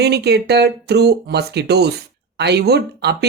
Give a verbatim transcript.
communicated through mosquitoes. I would appeal